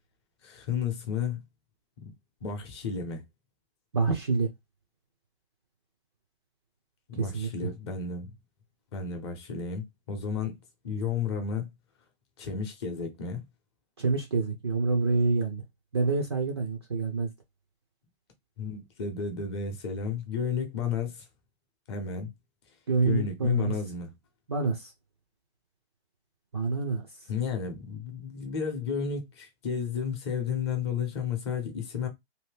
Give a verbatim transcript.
Hınıs mı? Bahşili mi? Bahşili. Kesinlikle. Bahşili. Ben de ben de Bahşiliyim. O zaman Yomra mı? Çemişgezek mi? Çemişgezek. Yomra buraya iyi geldi. Dedeye saygıdan yoksa gelmezdi. Dede dede selam. Göynük Banaz. Hemen. Göynük Göynük mü Banaz Banas. mı? Banas. Bananas. Yani biraz Göynük gezdim sevdiğimden dolayı ama sadece isime